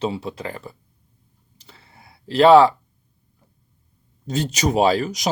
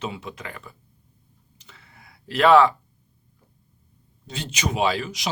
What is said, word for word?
раптом потреби. Я відчуваю, що